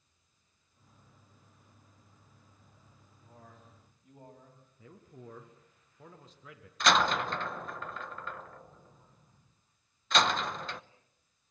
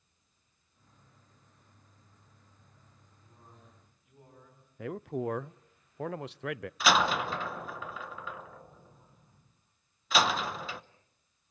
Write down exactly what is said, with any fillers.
They were poor. One of them was threadbare.